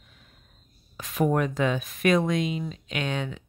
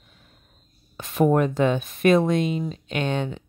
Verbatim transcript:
for the filling and